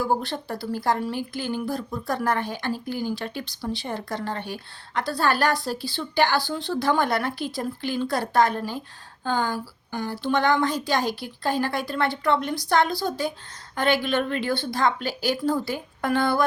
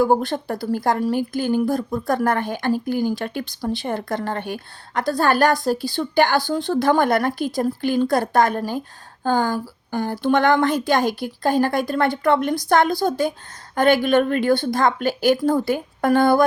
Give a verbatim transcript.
बघू शकता तुम्ही, कारण मी क्लिनिंग भरपूर करणार आहे आणि क्लिनिंगच्या टिप्स पण शेअर करणार आहे. आता झालं असं की सुट्ट्या असूनसुद्धा मला ना किचन क्लीन करता आलं नाही. तुम्हाला माहिती आहे की काही ना काहीतरी माझे प्रॉब्लेम्स चालूच होते, रेग्युलर व्हिडिओसुद्धा आपले येत नव्हते. पण